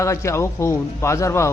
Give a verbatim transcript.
की आवक होऊन बाजारभाव